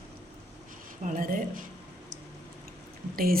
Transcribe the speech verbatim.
വളരെ ടേസ്റ്റ്